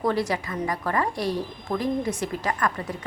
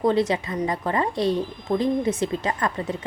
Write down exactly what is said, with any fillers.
কলিজা ঠান্ডা করা এই পুডিং রেসিপিটা আপনাদের